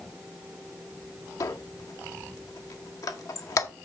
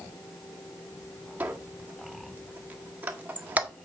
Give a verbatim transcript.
(no speech)